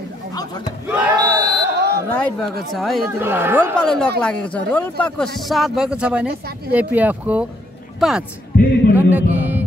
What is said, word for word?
right भएको छ है यति बेला रोल्पाले लक लागेको छ रोल्पाको साथ भएको छ भने एपीएफ को पाँच गण्डकी